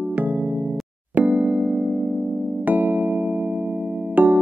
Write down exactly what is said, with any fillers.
(no speech)